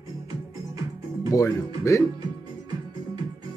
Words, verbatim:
Bueno, ¿ven?